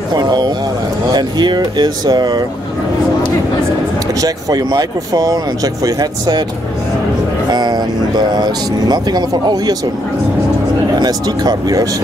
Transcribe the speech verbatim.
point oh, and here is a, a jack for your microphone and a jack for your headset, and uh, there's nothing on the phone. Oh, here's a, an S D card reader.